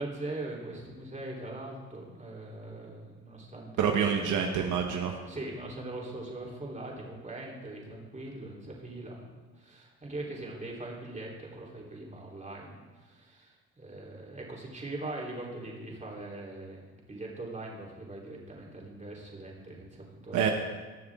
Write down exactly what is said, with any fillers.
Da zero questo musei, tra l'altro, eh, nonostante... Però pieno di gente, immagino. Sì, nonostante fossero sovraffollati, comunque entri, tranquillo, senza fila. Anche perché se non devi fare il biglietto, ecco, lo fai prima, online. Eh, ecco, se ci vai, ricordati di fare il biglietto online, lo vai direttamente all'ingresso ed entri senza punto. Eh.